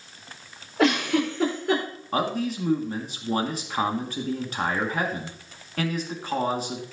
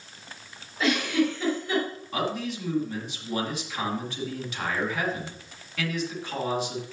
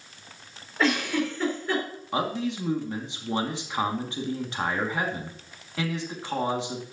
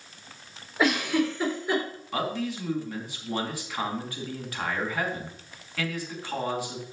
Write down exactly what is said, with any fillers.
Of these movements one is common to the entire heaven, and is the cause of